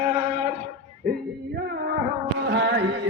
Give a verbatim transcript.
Yeah.